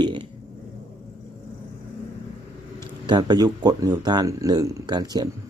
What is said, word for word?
การประยุกต์กฎนิวตันหนึ่งการเขียน